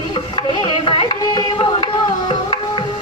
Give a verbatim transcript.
దేవదేవుడు